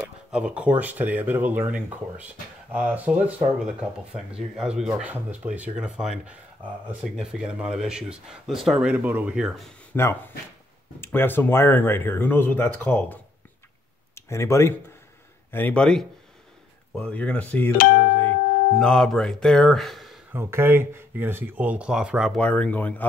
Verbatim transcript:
of a course today, a bit of a learning course. Uh, so let's start with a couple things. You, as we go around this place, you're going to find uh, a significant amount of issues. Let's start right about over here. Now, we have some wiring right here. Who knows what that's called? Anybody? Anybody? Well, you're going to see that there's a knob right there. Okay, you're going to see old cloth wrap wiring going up.